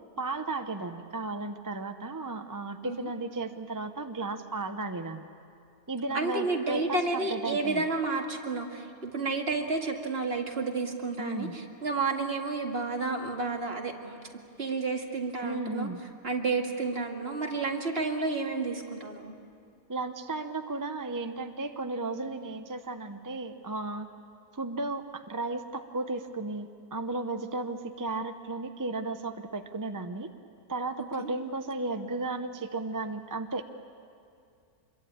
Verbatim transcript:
పాలు తాగేదాన్ని కావాలంటే తర్వాత ఆహ్, హుహు. టిఫిన్ అది చేసిన తర్వాత ఒక గ్లాస్ పాలు తాగేదాన్ని. ఇది నా అంటే నీ డైట్ బ్రేక్‌ఫాస్ట్ అనేది కంప్లీట్ ఏ అయిపోయింది. విధంగా మార్చుకున్నావు? ఇప్పుడు నైట్ అయితే చెప్తున్నావు లైట్ ఫుడ్ తీసుకుంటా అని. హ్మ్. ఇంక మార్నింగ్ ఏమో ఈ బాదాం బాద అదే పీల్ చేసి తింటా హ్మ్. అంటున్నావు. హ్మ్. అండ్ డేట్స్ తింటా అంటున్నావు. మరి లంచ్ టైమ్‌లో ఏమేమి తీసుకుంటావు నువ్వు? లంచ్ టైమ్‌లో కూడా ఏంటంటే కొన్ని రోజులు నేనేం చేశానంటే ఆహ్, ఫుడ్డు ఆహ్, రైస్ తక్కువ తీసుకొని అందులో వెజిటబుల్స్ ఈ క్యారెట్‌లోని కీర దోస ఒకటి పెట్టుకునేదాన్ని. తర్వాత ఓకే. ప్రోటీన్ కోసం ఎగ్ గాని, చికెన్ గాని అంతే.